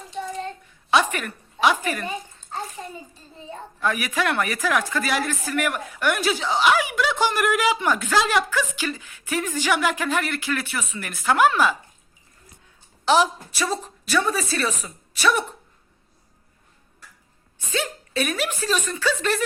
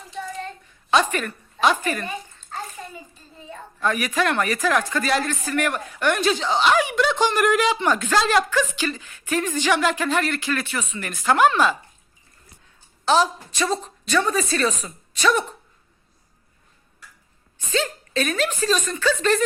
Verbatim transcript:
Aferin. Aferin. Aa, yeter ama yeter artık. Hadi yerleri silmeye bak. Önce ay bırak onları öyle yapma. Güzel yap kız. Kir... Temizleyeceğim derken her yeri kirletiyorsun Deniz, tamam mı? Al çabuk camı da siliyorsun. Çabuk. Sil. Elinde mi siliyorsun kız? Beze